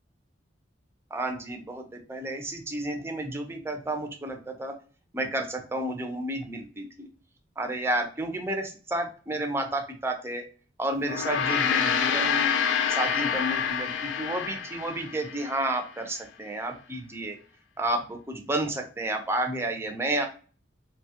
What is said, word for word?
हाँ जी, बहुत देर पहले ऐसी चीज़ें थी, मैं जो भी करता मुझको लगता था, मैं कर सकता हूँ, मुझे उम्मीद मिलती थी। अरे यार! क्योंकि मेरे साथ मेरे माता-पिता थे और मेरे साथ जो मेरी जीवन साथी बनने की लड़की थी, वो भी थी, वो भी कहती, "हाँ, आप कर सकते हैं, आप कीजिए, आप कुछ बन सकते हैं, आप आगे आइए।" मैं